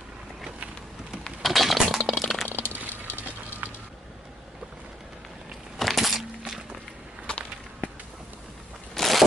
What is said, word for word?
(no speech)